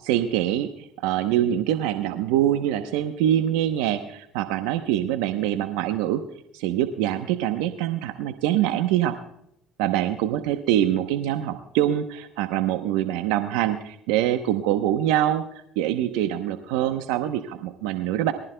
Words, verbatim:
Xen kẽ, ờ, như những cái hoạt động vui như là xem phim, nghe nhạc hoặc là nói chuyện với bạn bè bằng ngoại ngữ sẽ giúp giảm cái cảm giác căng thẳng và chán nản khi học. Và bạn cũng có thể tìm một cái nhóm học chung hoặc là một người bạn đồng hành để cùng cổ vũ nhau, dễ duy trì động lực hơn so với việc học một mình nữa đó bạn.